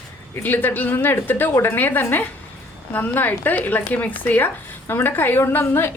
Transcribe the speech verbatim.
ഇഡ്ഡലിത്തട്ടിൽ നിന്ന് എടുത്തിട്ട് ഉടനെ തന്നെ നന്നായിട്ട് ഇളക്കി മിക്സ് ചെയ്യുക. നമ്മുടെ കൈ കൊണ്ടൊന്ന്